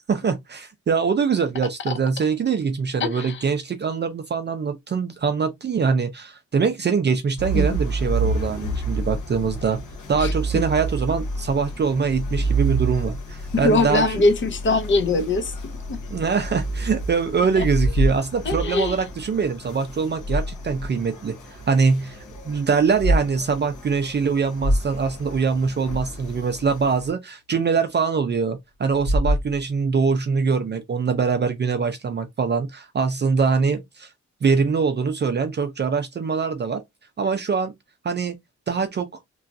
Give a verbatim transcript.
Ya o da güzel gerçekten. Yani seninki de ilginçmiş, hani böyle gençlik anlarını falan anlattın anlattın ya hani. Demek ki senin geçmişten gelen de bir şey var orada, hani şimdi baktığımızda. Daha çok seni hayat o zaman savaşçı olmaya itmiş gibi bir durum var. Yani daha Problem geçmişten geliyor diyorsun. öyle gözüküyor. Aslında problem olarak düşünmeyelim. Sabahçı olmak gerçekten kıymetli. Hani derler ya, hani sabah güneşiyle uyanmazsan aslında uyanmış olmazsın gibi, mesela bazı cümleler falan oluyor. Hani o sabah güneşinin doğuşunu görmek, onunla beraber güne başlamak falan aslında hani verimli olduğunu söyleyen çokça araştırmalar da var. Ama şu an hani daha çok